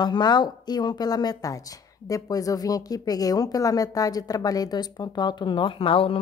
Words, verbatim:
normal e um pela metade. Depois eu vim aqui, peguei um pela metade e trabalhei dois pontos altos normal no